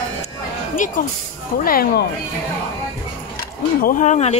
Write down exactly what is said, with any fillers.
呢個好靚喎，嗯，好香啊！呢